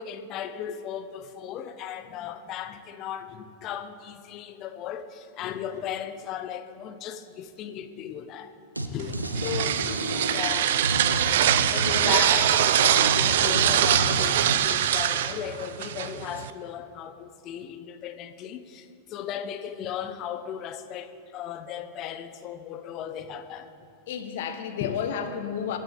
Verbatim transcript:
entitled for before, and uh, that cannot come easily in the world, and your parents are like, you know, just gifting it to you that. So yeah, so with that I think uh, it goes a long way to prove that, you know, like everybody has to learn how to stay independently, so that they can learn how to respect uh, their parents for whatever they have done. Exactly, they all have to move